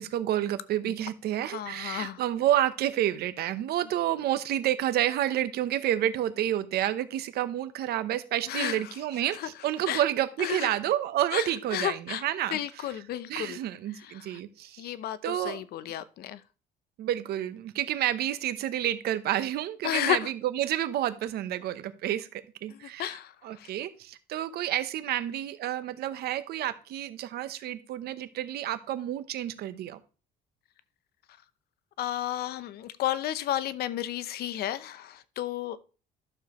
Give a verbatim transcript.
इसको गोलगप्पे भी कहते हैं। हाँ, हाँ। अ, वो आपके फ़ेवरेट हैं। वो तो मोस्टली देखा जाए हर लड़कियों के फ़ेवरेट होते ही होते हैं। अगर किसी का मूड ख़राब है स्पेशली लड़कियों में, उनको गोलगप्पे खिला दो और वो ठीक हो जाएँगे, है ना? बिल्कुल, बिल्कुल। जी, जी। ये बात तो तो सही बोली आपने। बिल्कुल, क्योंकि मैं भी इस चीज़ से रिलेट कर पा रही हूँ क्योंकि मैं भी गो मुझे भी बहुत पसंद है गोलगप्पे इस करके। ओके, तो कोई ऐसी मेमोरी अ, मतलब है कोई आपकी जहाँ स्ट्रीट फूड ने लिटरली आपका मूड चेंज कर दिया हो? अ, कॉलेज वाली मेमोरीज़ ही है। तो